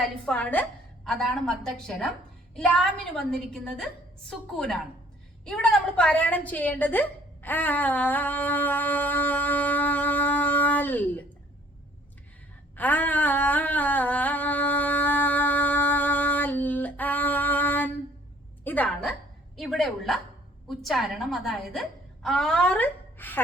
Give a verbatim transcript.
അലിഫാണ്, അതാണ് മദ്ദക്ഷരം. ലാമിന് വന്നിരിക്കുന്നത് സുക്കൂനാണ്. ഇവിടെ നമ്മൾ പാരായണം ചെയ്യേണ്ടത് ആൽ ആൻ ഇതാണ് ഇവിടെയുള്ള ഉച്ചാരണം. അതായത് ആറ്